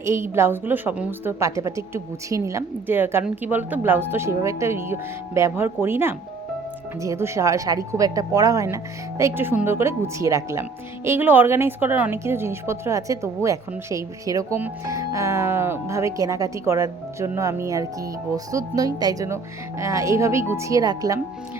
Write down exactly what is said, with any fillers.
এই ব্লাউজগুলো সমস্ত পাটে পাটে একটু গুছিয়ে নিলাম, কারণ কি বলতো ব্লাউজ তো সেভাবে একটা ব্যবহার করি না, যেহেতু শাড়ি খুব একটা পরা হয় না, তাই একটু সুন্দর করে গুছিয়ে রাখলাম। এইগুলো অর্গানাইজ করার অনেক কিছু জিনিসপত্র আছে, তবুও এখন সেই সেরকম ভাবে কেনাকাটি করার জন্য আমি আর কি প্রস্তুত নই, তাই জন্য এইভাবেই গুছিয়ে রাখলাম।